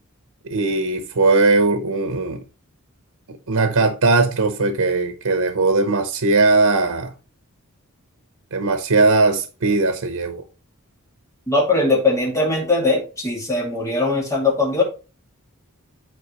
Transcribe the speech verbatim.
y fue un- una catástrofe que, que dejó demasiada, demasiadas vidas se llevó. No, pero independientemente de si se murieron estando con Dios,